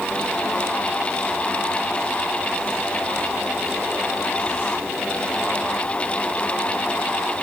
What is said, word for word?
(no speech)